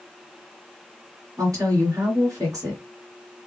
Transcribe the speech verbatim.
I'll tell you how we'll fix it.